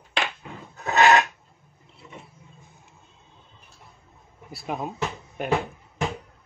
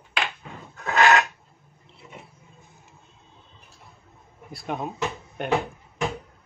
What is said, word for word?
इसका हम पहले